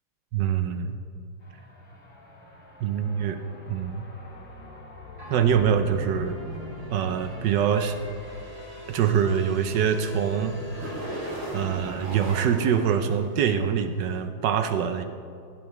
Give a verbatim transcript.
嗯，音乐，嗯，那你有没有就是呃比较喜就是有一些从呃影视剧或者从电影里边扒出来的